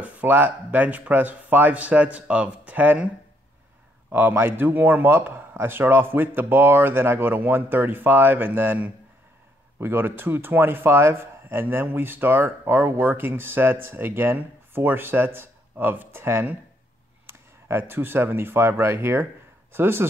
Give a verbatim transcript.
Flat bench press, five sets of ten. Um, I do warm up. I start off with the bar, then I go to one thirty-five, and then we go to two twenty-five, and then we start our working sets again, four sets of ten at two seventy-five right here. So this is